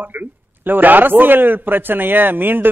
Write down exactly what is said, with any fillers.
இல்ல ஒரு அரசியல் பிரச்சனைய மீண்டும்